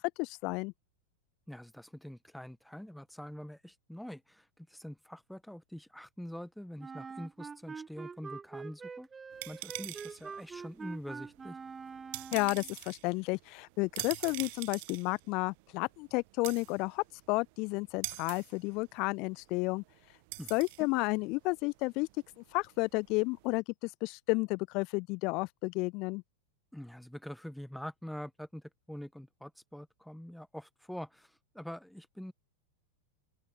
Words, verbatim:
kritisch sein. Ja, also das mit den kleinen Teilnehmerzahlen war mir echt neu. Gibt es denn Fachwörter, auf die ich achten sollte, wenn ich nach Infos zur Entstehung von Vulkanen suche? Manchmal finde ich das ja echt schon unübersichtlich. Ja, das ist verständlich. Begriffe wie zum Beispiel Magma, Plattentektonik oder Hotspot, die sind zentral für die Vulkanentstehung. Soll ich dir mal eine Übersicht der wichtigsten Fachwörter geben oder gibt es bestimmte Begriffe, die dir oft begegnen? Ja, also Begriffe wie Magma, Plattentektonik und Hotspot kommen ja oft vor. Aber ich bin